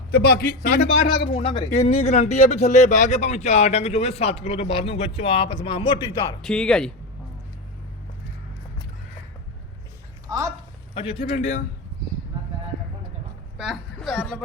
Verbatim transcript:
ਤੇ ਬਾਕੀ ਸਾਢੇ ਬਾਹਠ ਲਾ ਕੇ ਫੋਨ ਨਾ ਕਰੇ। ਇੰਨੀ ਗਾਰੰਟੀ ਆ ਵੀ ਥੱਲੇ ਬਹਿ ਕੇ ਭਾਵੇਂ ਚਾਰ ਡੰਗ ਚੋਵੇ ਸੱਤ ਕਿਲੋ ਤੋਂ ਬਾਹਰ ਨੂੰ ਹੋਊਗਾ। ਚਵਾ ਪਸਮਾ ਮੋਟੀ ਧਾਰ। ਠੀਕ ਹੈ ਜੀ। ਆ ਅੱਜ ਇੱਥੇ ਪਿੰਡ ਆ ਪੈਰ ਪੈਰ